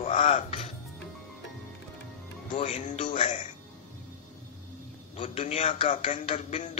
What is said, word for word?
तो आप, वो हिंदू है, वो दुनिया का केंद्र बिंदु